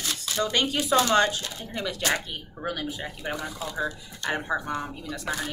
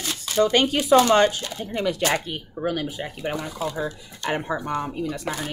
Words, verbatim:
So thank you so much. I think her name is Jackie. Her real name is Jackie, but I want to call her Adam Hart Mom, even though that's not her name.